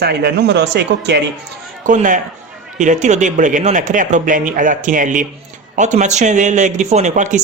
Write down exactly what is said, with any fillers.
il numero sei cocchieri con il tiro debole che non crea problemi ad Attinelli. Ottima azione del Grifone, qualche